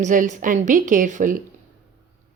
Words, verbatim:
themselves and be careful.